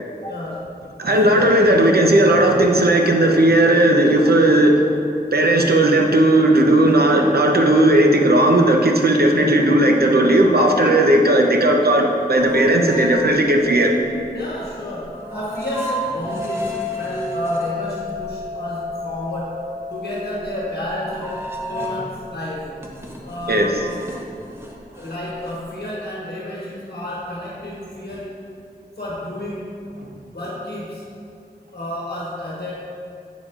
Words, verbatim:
And not only that, we can see a lot of things like in the fear. uh, If uh, parents told them to, to do not not to do anything wrong, the kids will definitely do like that only. After uh, they got, they got caught by the parents, they definitely get fear. Yeah, sure. A fear set boundaries, help uh, rebels to push us forward. Together, their parents Conan's life. Uh, Yes. like uh, fear and revelations are connected. Fear for doing what keeps uh, us uh, that